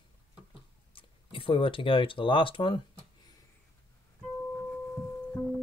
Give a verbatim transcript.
If we were to go to the last one,